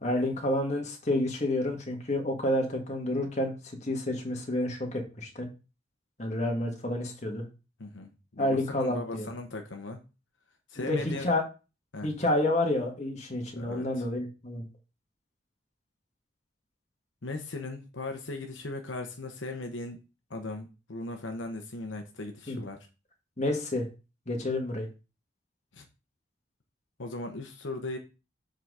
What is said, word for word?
Erling Haaland'ın City'ye gidişi diyorum. Çünkü o kadar takım dururken City'yi seçmesi beni şok etmişti. Yani Real Madrid falan istiyordu. Hı hı. Erling Babasının Haaland diye. babasının takımı. Bir de Sevmediğim hikaye, Heh, hikaye var ya işin içinde. Ondan evet. dolayı Haaland. Messi'nin Paris'e gidişi ve karşısında sevmediğin adam Bruno Fernandes'in United'a Hı. gidişi var. Messi. Geçelim burayı. O zaman üst turda